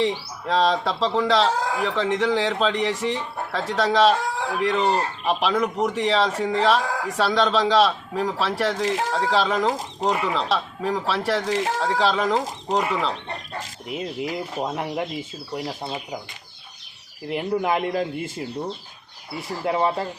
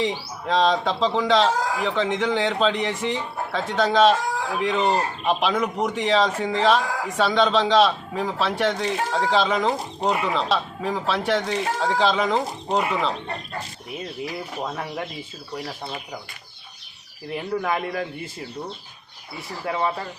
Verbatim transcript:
తప్పకుండా ఈ యొక్క నిధులను ఏర్పాటు చేసి ఖచ్చితంగా వీరు ఆ పనులు పూర్తి చేయాల్సిందిగా ఈ సందర్భంగా మేము పంచాయతీ అధికారులను కోరుతున్నాం మేము పంచాయతీ అధికారులను కోరుతున్నాం రేపు అనంగా తీసిండు పోయిన సంవత్సరం రెండు నాలుగులను తీసిండు తీసిన తర్వాత